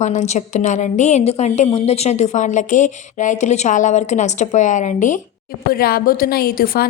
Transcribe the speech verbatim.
అని చెప్తున్నారండి. ఎందుకంటే ముందు వచ్చిన తుఫాన్లకే రైతులు చాలా వరకు నష్టపోయారండి. ఇప్పుడు రాబోతున్న ఈ తుఫాన్